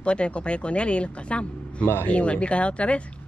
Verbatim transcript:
Puede tener compañía con él y los casamos. Imagínate. Y volví casado otra vez.